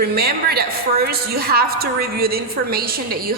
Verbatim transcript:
Remember that first you have to review the information that you